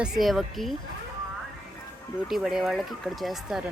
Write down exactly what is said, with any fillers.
సేవకి డ్యూటీ పడే వాళ్ళకి ఇక్కడ చేస్తారు.